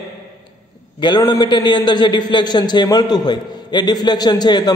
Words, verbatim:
ગેલ્વેનોમીટરની અંદર જે ડિફ્લેક્શન છે એ મળતું હોય એ ડિફ્લેક્શન છે એ